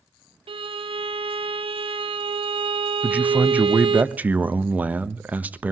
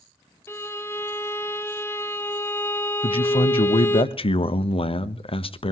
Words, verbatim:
Could you find your way back to your own land? Asked